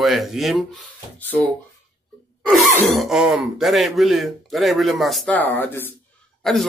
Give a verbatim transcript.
ass, you hear me? So um that ain't really that ain't really my style. I just I just